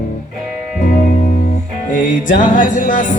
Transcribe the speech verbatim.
এই জাহাজ মাছ